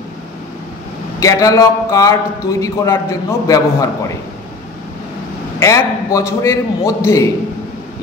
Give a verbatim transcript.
Catalogue card তৈরি করার জন্য ব্যবহার করে। এক বছরের মধ্যে